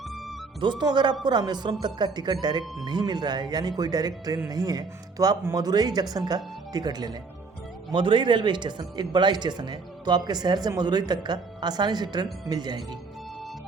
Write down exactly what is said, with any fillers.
दोस्तों अगर आपको रामेश्वरम तक का टिकट डायरेक्ट नहीं मिल रहा है, यानी कोई डायरेक्ट ट्रेन नहीं है, तो आप मदुरई जंक्शन का टिकट ले लें। मदुरई रेलवे स्टेशन एक बड़ा स्टेशन है, तो आपके शहर से मदुरई तक का आसानी से ट्रेन मिल जाएगी।